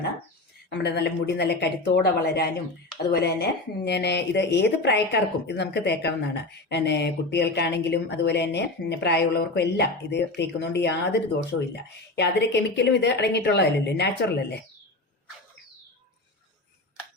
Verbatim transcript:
നമ്മുടെ നല്ല മുടി നല്ല കരുത്തോടെ വളരാനും അതുപോലെ തന്നെ ഞാൻ ഇത് ഏത് പ്രായക്കാർക്കും ഇത് നമുക്ക് തേക്കാവുന്നതാണ്. പിന്നെ കുട്ടികൾക്കാണെങ്കിലും അതുപോലെ തന്നെ പ്രായമുള്ളവർക്കും എല്ലാം ഇത് തേക്കുന്നതുകൊണ്ട് യാതൊരു ദോഷവും ഇല്ല. യാതൊരു കെമിക്കലും ഇത് അടങ്ങിയിട്ടുള്ളതല്ലല്ലോ, നാച്ചുറൽ അല്ലേ.